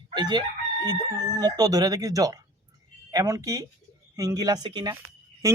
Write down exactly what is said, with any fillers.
এই যে মুখটাও ধরে দেখি জ্বর, এমনকি হিঙ্গিল আছে কিনা,